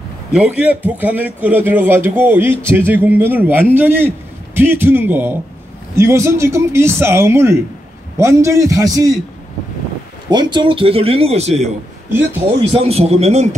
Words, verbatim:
여기에 북한을 끌어들여 가지고 이 제재 국면을 완전히 비트는 거, 이것은 지금 이 싸움을 완전히 다시 원점으로 되돌리는 것이에요. 이제 더 이상 속으면은